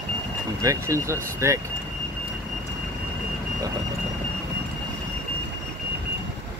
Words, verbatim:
Convictions that stick.